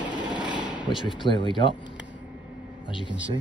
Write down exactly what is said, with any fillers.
which we've clearly got, as you can see.